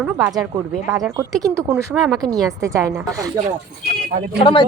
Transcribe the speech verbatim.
বাজার করবে, বাজার করতে কিন্তু কোনো সময় আমাকে নিয়ে আসতে চায় না।